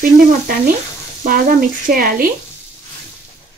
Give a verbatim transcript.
పిండి మొత్తాన్ని బాగా మిక్స్ చేయాలి.